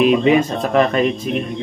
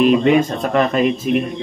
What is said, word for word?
kay Benz at saka kay Itzy.